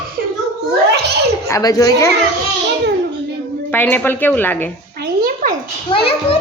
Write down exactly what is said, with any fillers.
આ બાજુ જોઈ જા. પાઇનેપલ કેવું લાગે?